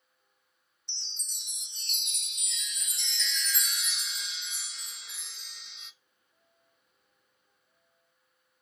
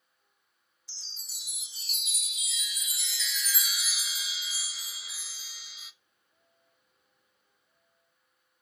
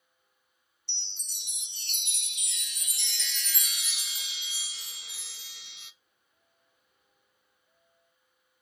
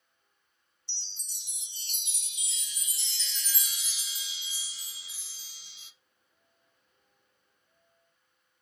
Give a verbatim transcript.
(no speech)